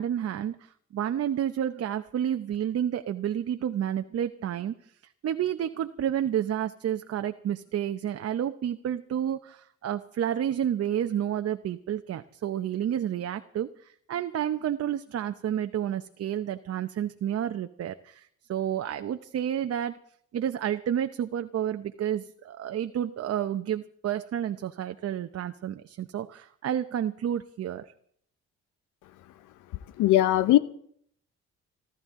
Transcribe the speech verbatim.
in hand, one individual carefully wielding the ability to manipulate time, maybe they could prevent disasters, correct mistakes, and allow people to uh, flourish in ways no other people can. So, healing is reactive, and time control is transformative on a scale that transcends mere repair. So, I would say that it is ultimate superpower because uh, it would uh, give personal and societal transformation. So, I'll conclude here. Yeah, we